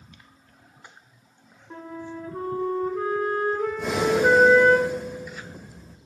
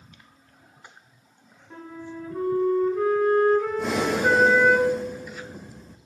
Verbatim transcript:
(no speech)